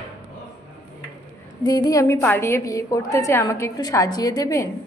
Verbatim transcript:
দিদি, আমি পালিয়ে বিয়ে করতে চাই, আমাকে একটু সাজিয়ে দেবেন?